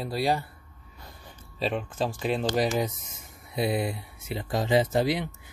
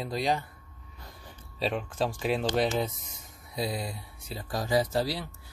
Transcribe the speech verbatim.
ya, pero lo que estamos queriendo ver es eh, si la carrera está bien.